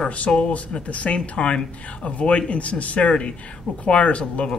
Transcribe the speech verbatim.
our souls, and at the same time avoid insincerity requires a love of